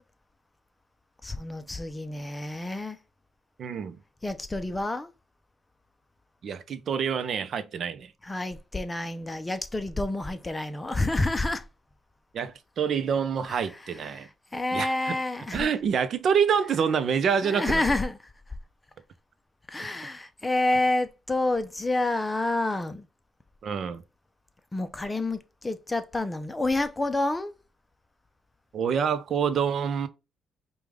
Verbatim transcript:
その次ね。うん。焼き鳥は焼き鳥はね、入ってないね。入ってないんだ。焼き鳥丼も入ってないの。焼き鳥丼も入ってない。えー、焼き鳥丼ってそんなメジャーじゃなくないえっと、じゃあ、うん。もうカレーも言っちゃったんだもんね。親子丼親子丼